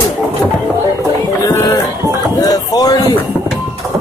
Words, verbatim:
Yeah, yeah, forty.